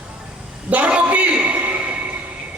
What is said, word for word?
ধর্ম কি?